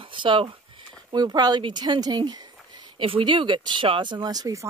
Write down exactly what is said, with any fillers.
So we will probably be tenting if we do get to Shaw's, unless we find